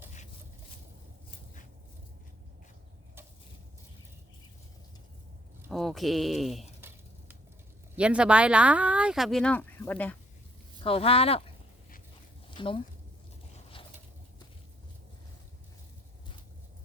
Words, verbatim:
โอเคเย็นสบายหลายค่ะพี่น้องวันเนี้ยเข้าท่าแล้วนม